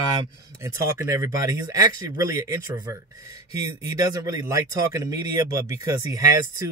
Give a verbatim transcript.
time and talking to everybody. He's actually really an introvert. He he doesn't really like talking to media, but because he has to,